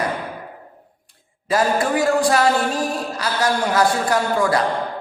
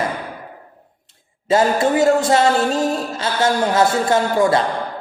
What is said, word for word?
Dan kewirausahaan ini akan menghasilkan produk.